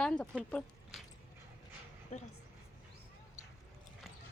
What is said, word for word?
आणतो फुलपळ बरं